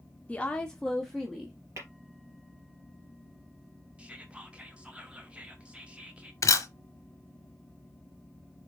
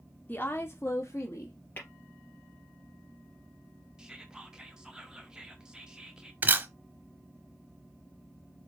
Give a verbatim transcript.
The eyes flow freely.